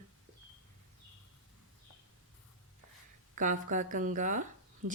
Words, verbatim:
काफ का कंगा